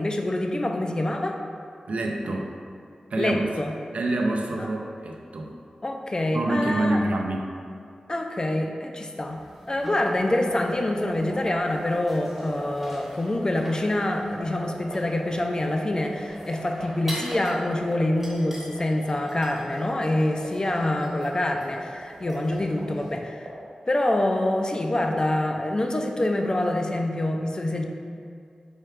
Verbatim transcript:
Invece quello di prima come si chiamava? Letto. Letto. L apostrofo letto. Ok. Ah, ah ok, eh, ci sta. Uh, guarda, interessante, io non sono vegetariana, però uh, comunque la cucina, diciamo, speziata che piace a me alla fine è fattibile sia come ci vuole in noodles senza carne, no? E sia con la carne. Io mangio di tutto, vabbè. Però sì, guarda, non so se tu hai mai provato ad esempio, visto che sei